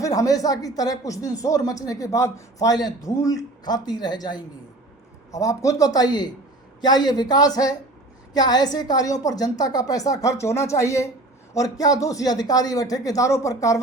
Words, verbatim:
फिर हमेशा की तरह कुछ दिन शोर मचने के बाद फाइलें धूल खाती रह जाएंगी। अब आप खुद बताइए, क्या ये विकास है? क्या ऐसे कार्यों पर जनता का पैसा खर्च होना चाहिए? और क्या दोषी अधिकारी व ठेकेदारों पर कार्रवाई